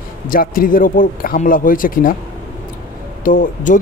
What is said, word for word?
যাত্রীদের ওপর হামলা হয়েছে কিনা। তো যদি